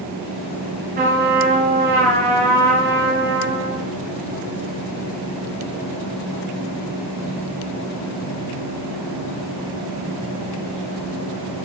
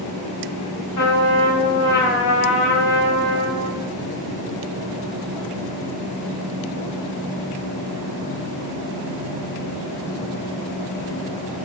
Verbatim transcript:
(no speech)